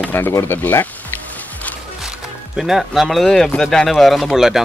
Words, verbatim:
Front കൊടുത്തിട്ടില്ല. പിന്നെ നമ്മളിത് എഫ് സെഡ് ആണ്, വേറെ ഒന്ന് ബുള്ളറ്റ്